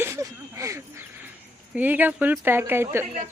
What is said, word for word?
ಈಗ full pack ಆಯ್ತು.